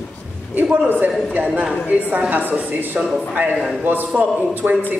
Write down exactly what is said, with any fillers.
Igbo Nosefufia Association of Ireland was formed in twenty